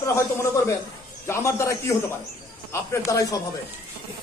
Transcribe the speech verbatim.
আপনারা হয়তো মনে করবেন যে আমার দ্বারা কি হতে পারে, আপনার দ্বারাই সব হবে।